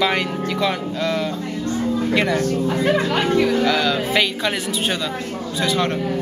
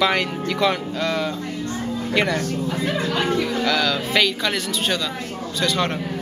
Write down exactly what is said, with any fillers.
Find you can't, uh, you know, uh, fade colours into each other, so it's harder.